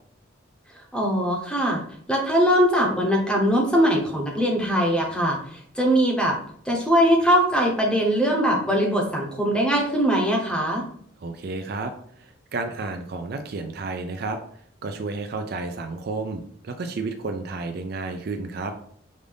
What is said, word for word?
อ๋อค่ะแล้วถ้าเริ่มจากวรรณกรรมร่วมสมัยของนักเรียนไทยอะค่ะจะมีแบบจะช่วยให้เข้าใจประเด็นเรื่องแบบบริบทสังคมได้ง่ายขึ้นไหมอะคะโอเคครับ การอ่านของนักเขียนไทยนะครับก็ช่วยให้เข้าใจสังคมแล้วก็ชีวิตคนไทยได้ง่ายขึ้นครับ